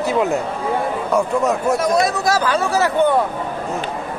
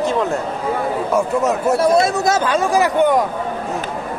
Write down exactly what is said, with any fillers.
কি বলে? অক্টোবর কইছে ওই মুগা ভালো করে রাখো।